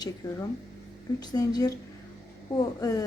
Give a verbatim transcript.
çekiyorum. üç zincir. Bu e,